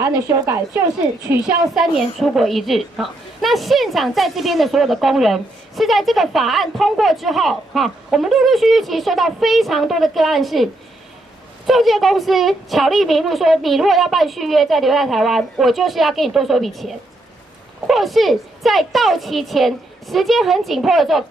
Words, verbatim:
案的修改，就是取消三年出国一日。好，那现场在这边的所有的工人，是在这个法案通过之后，哈，我们陆陆续续其实收到非常多的个案是，中介公司巧立名目说，你如果要办续约再留在台湾，我就是要给你多收一笔钱，或是在到期前时间很紧迫的时候。